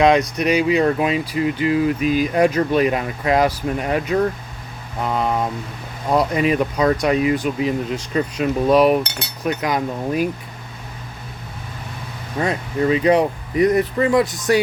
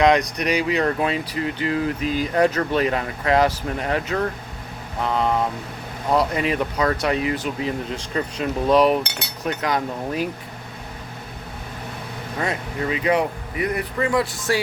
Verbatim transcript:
Guys, today we are going to do the edger blade on a Craftsman edger. Um, all, any of the parts I use will be in the description below. Just click on the link. Alright, here we go. It's pretty much the same